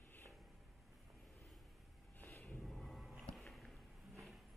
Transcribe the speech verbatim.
(no speech)